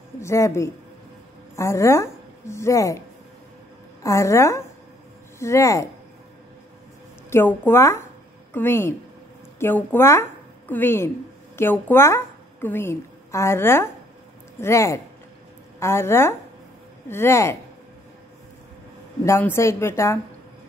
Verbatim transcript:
rabbit. R, rat. R, rat. Kyaukwa, queen. Kyaukwa, queen. Kyaukwa, queen. R, rat. R, rat. Down side beta.